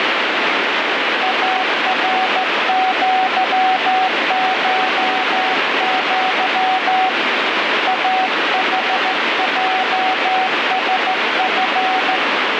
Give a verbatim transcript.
(no speech)